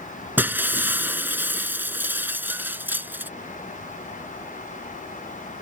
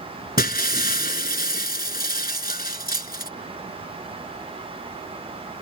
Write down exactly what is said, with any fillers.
(no speech)